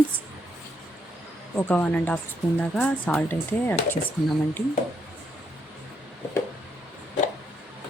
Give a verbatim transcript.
ఒక one and half spoon దాకా salt అయితే యాడ్ చేసుకున్నామండి.